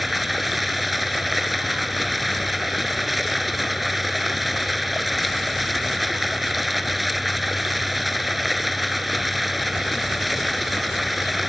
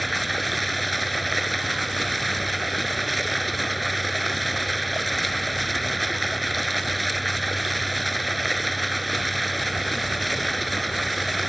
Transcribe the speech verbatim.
(no speech)